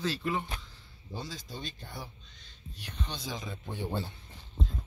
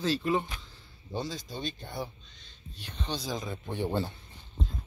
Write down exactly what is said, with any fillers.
vehículo, ¿dónde está ubicado? Hijos del repollo. Bueno,